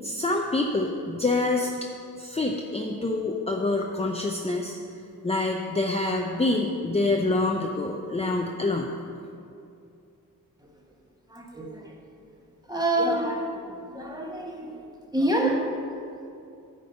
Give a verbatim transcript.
Some people just fit into our consciousness like they have been there long ago, long along. Um, yeah,